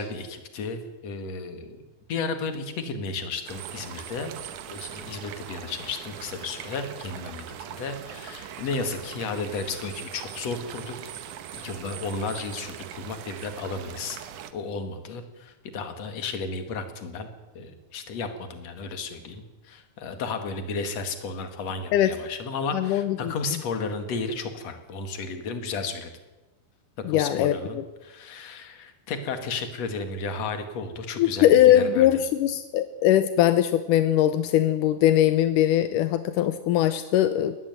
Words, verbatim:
bir ekipti. Ee, bir ara böyle ekibe girmeye çalıştım İzmir'de. Sonra İzmir'de bir ara çalıştım kısa bir süre kendi memleketinde. Ne yazık ki Yader Derbispo ekibi çok zor kurduk. Yılda onlarca yıl sürdü kurmak ve birer alanımız. O olmadı. Bir daha da eşelemeyi bıraktım ben. Ee, işte yapmadım yani öyle söyleyeyim. Ee, daha böyle bireysel sporlar falan yapmaya Evet. başladım ama Ben de onu takım diyecektim. sporlarının değeri çok farklı. Onu söyleyebilirim. Güzel söyledin. Takım Yani evet. sporlarının. evet. Tekrar teşekkür ederim Hülya. Harika oldu. Çok güzel bilgiler Ee, verdin. Görüşürüz. Evet ben de çok memnun oldum. Senin bu deneyimin beni e, hakikaten ufkumu açtı.